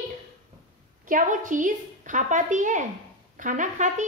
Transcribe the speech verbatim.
क्या वो चीज खा पाती है, खाना खाती